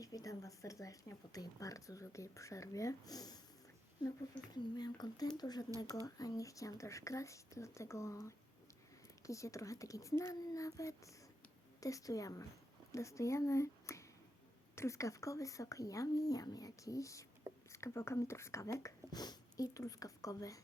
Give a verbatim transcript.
Witam Was serdecznie po tej bardzo długiej przerwie. No po prostu nie miałem kontentu żadnego, a nie chciałam też grać, dlatego jakiś trochę taki znany nawet. Testujemy. Testujemy truskawkowy sok yummy yummy jakiś z kawałkami truskawek i truskawkowy